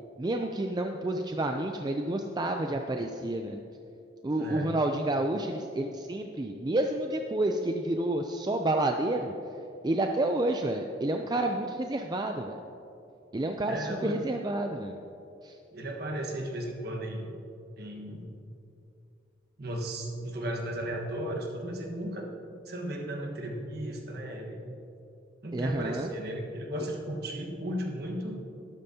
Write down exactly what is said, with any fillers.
Mesmo que não positivamente, mas ele gostava de aparecer, velho. O, o É. Ronaldinho Gaúcho, ele, ele sempre, mesmo depois que ele virou só baladeiro, ele até hoje, velho, ele é um cara muito reservado, velho. Ele é um cara É, super pô, reservado, velho. ele aparece de vez em quando em, em umas, uns lugares mais aleatórios, tudo, mas ele nunca, você não vê ele dando entrevista, né? Ele não quer Aham. aparecer, né? Ele, ele gosta de curtir, curte muito,